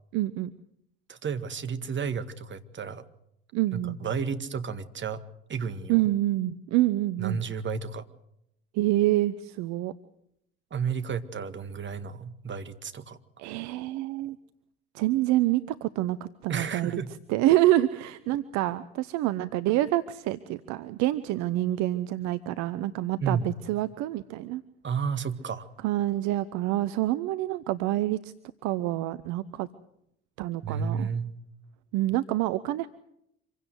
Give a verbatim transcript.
うんうん。例えば私立大学とかやったら、なんかうんうん。倍率とかめっちゃえぐいんよ。うんうん。うんうんう何ん。十倍とか。ええ、すご。アメリカやったらどんぐらいな倍率とか。ええ、全然見たことなかったな、倍率って。なんか、私もなんか留学生っていうか、現地の人間じゃないから、なんかまたうん。別枠みたいなああ、そっか。感じやから、そう、あんまりなんか倍率とかはなかったのかな。ねうん、なんかまあお金